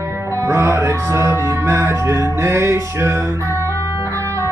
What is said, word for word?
Products of imagination.